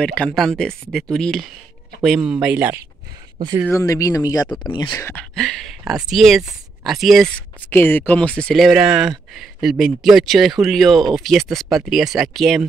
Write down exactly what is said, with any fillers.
ver cantantes de Turil pueden bailar. No sé de dónde vino mi gato también. Así es, así es que como se celebra el veintiocho de julio o fiestas patrias aquí en